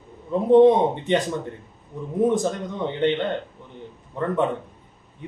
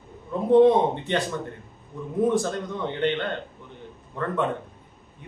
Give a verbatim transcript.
ரொம்பவும் வித்தியாசமாக தெரியுது. ஒரு மூணு சதவீதம் இடையில ஒரு முரண்பாடு இருக்குது.